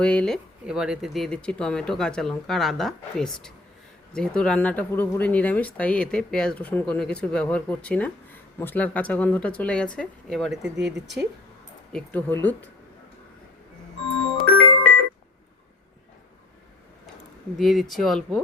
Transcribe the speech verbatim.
হয়ে এলে এবার এতে দিয়ে দিচ্ছি টমেটো, কাঁচা লঙ্কা আর আদা পেস্ট। যেহেতু রান্নাটা পুরোপুরি নিরামিষ তাই এতে পেঁয়াজ রসুন কোনো কিছু ব্যবহার করছি না। মশলার কাঁচা গন্ধটা চলে গেছে। এবার এতে দিয়ে দিচ্ছি একটু হলুদ, দিয়ে দিচ্ছি অল্প